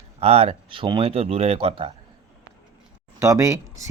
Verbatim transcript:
আর সময় তো দূরের কথা। তবে